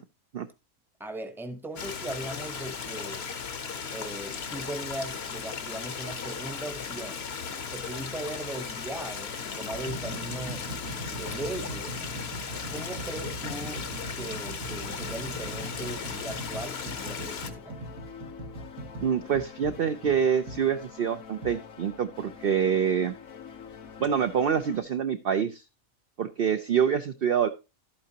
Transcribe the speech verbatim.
A ver, entonces si hablamos de que eh, tú tenías, digamos, una segunda opción, te pudiste haber desviado y tomado el camino de leyes, ¿cómo crees tú que, que sería diferente el día actual y el día de hoy? Mm, Pues fíjate que sí hubiese sido bastante distinto porque, bueno, me pongo en la situación de mi país, porque si yo hubiese estudiado